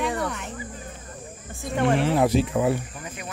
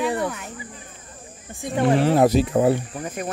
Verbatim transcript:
Así cabal. Así cabal.